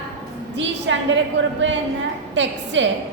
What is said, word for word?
G Sankara Kurup എന്ന text